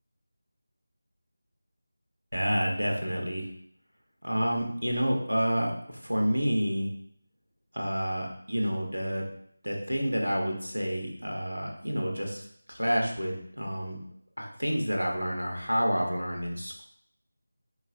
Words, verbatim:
Yeah, definitely. Um, you know, uh, for me, uh, you know, the the thing that I would say, uh, you know, just clash with um, uh, things that I've learned or how I've learned in